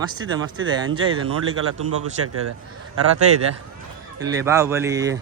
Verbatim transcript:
ಮಸ್ತಿದೆ ಮಸ್ತಿದೆ enjoy ಇದೆ ನೋಡ್ಲಿಕ್ಕೆಲ್ಲ ತುಂಬ ಖುಷಿ ಆಗ್ತಾಯಿದೆ. ರಥ ಇದೆ ಇಲ್ಲಿ, ಬಾಹುಬಲಿ